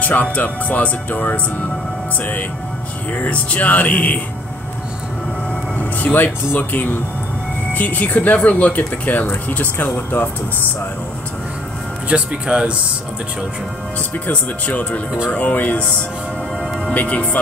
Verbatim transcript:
chopped up closet doors and say, "Here's Johnny." He liked looking. He he could never look at the camera. He just kind of looked off to the side all the time. Just because of the children. Just because of the children who the were children. always making fun.